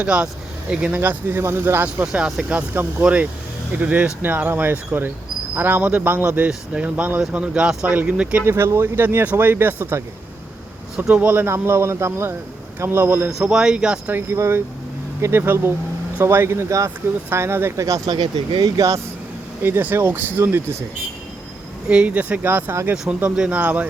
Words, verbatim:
গাছ, এই গেঁদা গাছ নিচে মানুষ যারা আশপাশে আছে কাজকাম করে একটু রেস্ট নেয়, আরামায়েশ করে। আর আমাদের বাংলাদেশ দেখেন, বাংলাদেশ মানুষ গাছ লাগালে কিন্তু কেটে ফেলবো এটা নিয়ে সবাই ব্যস্ত থাকে। ছোটো বলেন, আমলা বলেন, তামলা কামলা বলেন, সবাই গাছটাকে কীভাবে কেটে ফেলবো। সবাই কিন্তু গাছ কেউ চায় না যে একটা গাছ লাগাইতে। এই গাছ এই দেশে অক্সিজেন দিতেছে। এই দেশে গাছ আগে শুনতাম যে না